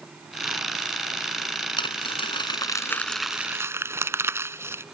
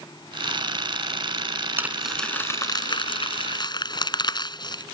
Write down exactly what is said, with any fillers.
(no speech)